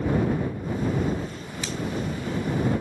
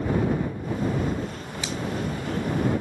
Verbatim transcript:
(no speech)